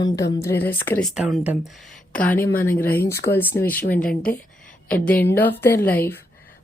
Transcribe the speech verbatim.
ఉంటాం, తిరస్కరిస్తూ ఉంటాం. కానీ మనం గ్రహించుకోవాల్సిన విషయం ఏంటంటే at the end of their life